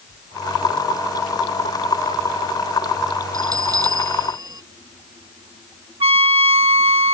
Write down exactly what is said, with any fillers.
(no speech)